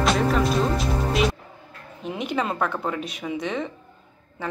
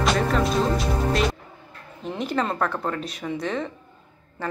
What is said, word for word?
welcome to இன்னைக்கு நம்ம பார்க்க போகிற டிஷ் வந்து